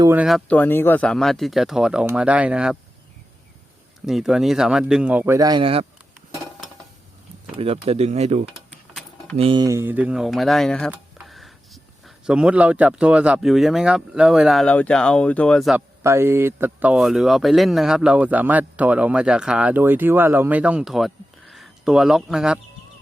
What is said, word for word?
ดูนะครับตัวนี้ก็สามารถที่จะถอดออกมาได้นะครับนี่ตัวนี้สามารถดึงออกไปได้นะครับพี่ดับจะดึงให้ดูนี่ดึงออกมาได้นะครับสมมุติเราจับโทรศัพท์อยู่ใช่ไหมครับแล้วเวลาเราจะเอาโทรศัพท์ไปตัดต่อหรือเอาไปเล่นนะครับเราสามารถถอดออกมาจากขาโดยที่ว่าเราไม่ต้องถอดตัวล็อกนะครับ